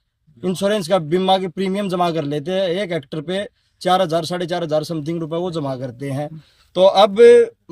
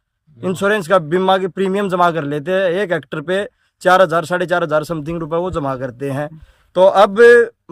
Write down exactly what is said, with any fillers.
Insurance का बीमा की प्रीमियम जमा कर लेते हैं। एक हेक्टर पे चार हजार साढ़े चार हजार समथिंग रुपए वो जमा करते हैं। तो अब